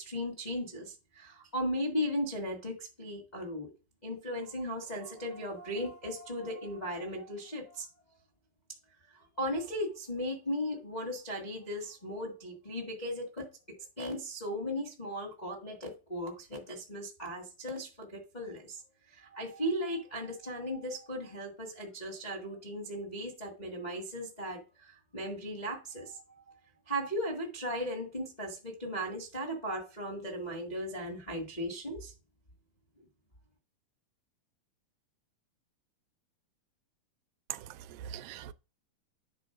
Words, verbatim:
extreme changes, or maybe even genetics play a role, influencing how sensitive your brain is to the environmental shifts. Honestly, it's made me want to study this more deeply because it could explain so many small cognitive quirks we dismiss as just forgetfulness. I feel like understanding this could help us adjust our routines in ways that minimizes that memory lapses. Have you ever tried anything specific to manage that apart from the reminders and hydrations?